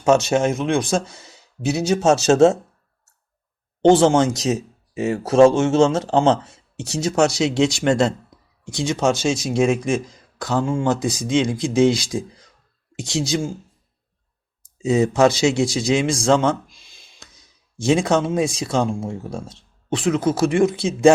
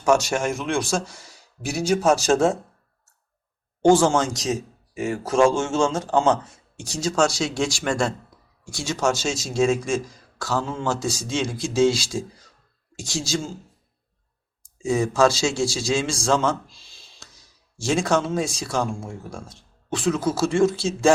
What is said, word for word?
parçaya ayrılıyorsa birinci parçada o zamanki e, kural uygulanır ama ikinci parçaya geçmeden ikinci parça için gerekli kanun maddesi diyelim ki değişti. İkinci e, parçaya geçeceğimiz zaman yeni kanun mu eski kanun mu uygulanır? Usul hukuku diyor ki